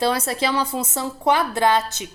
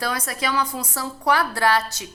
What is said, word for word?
Então, essa aqui é uma função quadrática.